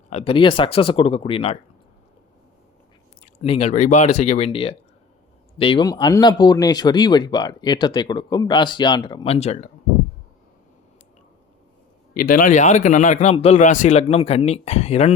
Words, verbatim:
அது பெரிய சக்ஸஸை கொடுக்கக்கூடிய நாள். நீங்கள் வழிபாடு செய்ய வேண்டிய தெய்வம் அன்னபூர்ணேஸ்வரி வழிபாடு ஏற்றத்தை கொடுக்கும். ராசியா நிறம் மஞ்சள் நிறம். இந்த நாள் யாருக்கு நல்லா இருக்குன்னா முதல் ராசி லக்னம் கன்னி, இரண்டு